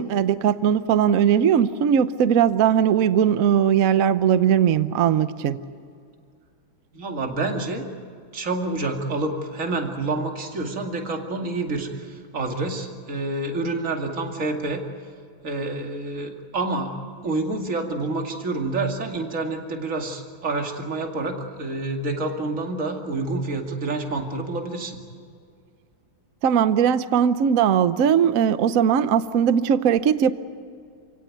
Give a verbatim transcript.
e, Decathlon'u falan öneriyor musun? Yoksa biraz daha hani uygun e, yerler bulabilir miyim almak için? Valla bence çabucak alıp hemen kullanmak istiyorsan Decathlon iyi bir adres. Ee, ürünler de tam F P. Ee, ama uygun fiyatlı bulmak istiyorum dersen internette biraz araştırma yaparak e, Decathlon'dan da uygun fiyatı direnç bantları bulabilirsin. Tamam, direnç bantını da aldım. E, o zaman aslında birçok hareket yap